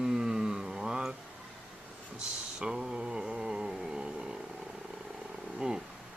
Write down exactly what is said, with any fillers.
Hmm, what? So... Ooh.